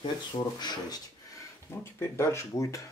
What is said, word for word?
пять сорок шесть. Ну, теперь дальше будет